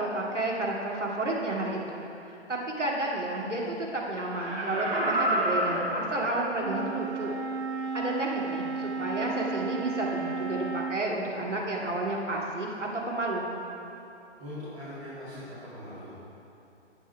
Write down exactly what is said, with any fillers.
pakai karakter favoritnya hari itu. Tapi kadang ya, dia itu tetap nyaman, walau namanya berbeda, asal alat peraganya itu lucu. Ada tekniknya, supaya sesi ini bisa juga dipakai untuk anak yang awalnya pasif atau pemalu. Untuk anak yang pasif